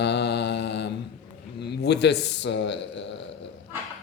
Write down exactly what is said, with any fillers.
Um, with this uh,